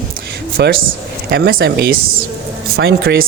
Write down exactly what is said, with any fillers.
First, M S M Es find Chris